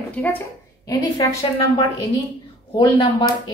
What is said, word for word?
ঠিক আছে, any fraction number, any whole number,